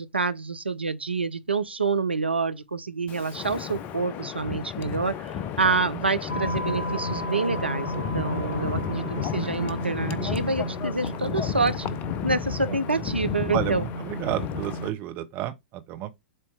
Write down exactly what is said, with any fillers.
resultados do seu dia a dia, de ter um sono melhor, de conseguir relaxar o seu corpo e sua mente melhor, ah, vai te trazer benefícios bem legais. Então, eu acredito que seja aí uma alternativa e eu te desejo toda sorte nessa sua tentativa, Olha, então. muito obrigado pela sua ajuda, tá? Até uma